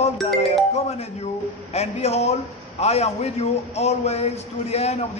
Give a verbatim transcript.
that I have commanded you, and behold, I am with you always to the end of the